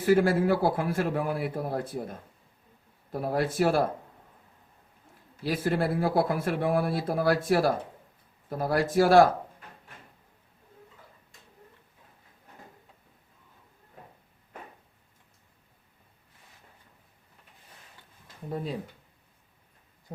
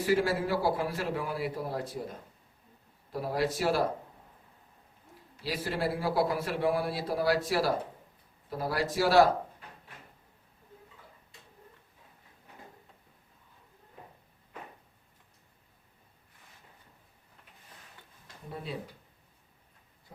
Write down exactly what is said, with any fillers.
예수 이름의 능력과 권세로 명하노니 떠나갈지어다. 떠나갈지어다. 예수 이름의 능력과 권세로 명하노니 떠나갈지어다. 떠나갈지어다. 성도님